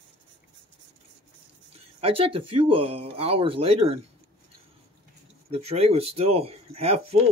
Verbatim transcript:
I checked a few uh, hours later, and the tray was still half full.